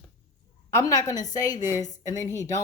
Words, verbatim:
I'm not going to say this and then he don't